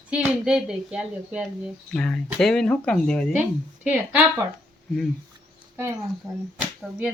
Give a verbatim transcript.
સીવીને દઈ દે કે આલ્યો પહેરજે. હા સીવીને શું કામ દેવા દે? ઠે કાપડ. હમ કઈ વાંધો નહીં. તો બે